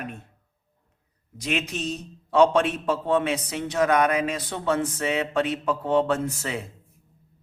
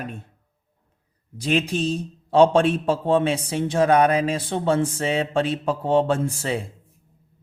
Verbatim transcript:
જેથી अपरिपक्व messenger RNA શું બનશે? પરિપક્વ બનશે।